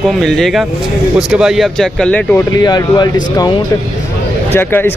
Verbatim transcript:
को मिल जाएगा। उसके बाद ये आप चेक कर लें, totally all to all discount check कर।